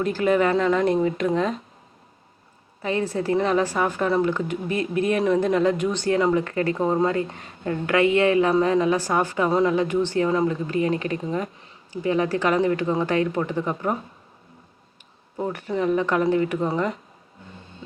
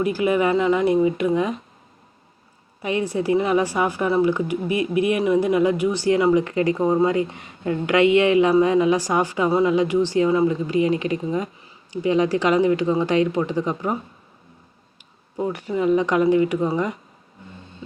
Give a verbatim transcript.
பிடிக்கல வேணான்னா நீங்கள் விட்டுருங்க. தயிர் சேர்த்திங்கன்னா நல்லா சாஃப்டாக நம்மளுக்கு பி பிரியாணி வந்து நல்லா ஜூஸியாக நம்மளுக்கு கிடைக்கும். ஒரு மாதிரி ட்ரையாக இல்லாமல் நல்லா சாஃப்டாகவும் நல்லா ஜூஸியாகவும் நம்மளுக்கு பிரியாணி கிடைக்குங்க. இப்போ எல்லாத்தையும் கலந்து விட்டுக்கோங்க. தயிர் போட்டதுக்கப்புறம் போட்டுட்டு நல்லா கலந்து விட்டுக்கோங்க.